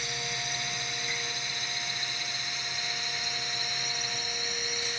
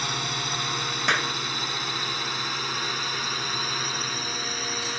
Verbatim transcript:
(no speech)